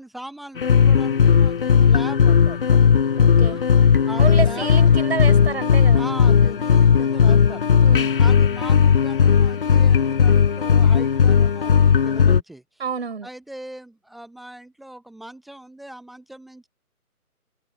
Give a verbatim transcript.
సామాన్లు వేసుకోవడానికి స్లాబ్ అంటారు. ఓకే. ఓన్లీ సీలింగ్ కింద వేస్తారు అంతే కదా? కింద వేస్తారు. అది మామూలుగా హైట్ నుంచి. అవునవును. అయితే మా ఇంట్లో ఒక మంచం ఉంది. ఆ మంచం నుంచి